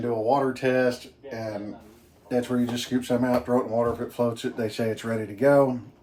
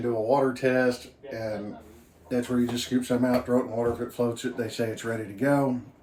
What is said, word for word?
Do a water test, and that's where you just scoop some out, throw it in water. If it floats, it they say it's ready to go.